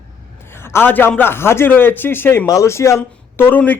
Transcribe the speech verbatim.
আজ আমরা হাজির হয়েছি সেই মালয়েশিয়ান তরুণী